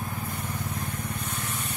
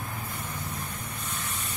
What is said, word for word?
(no speech)